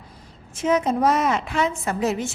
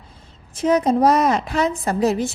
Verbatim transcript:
เชื่อกันว่าท่านสำเร็จวิ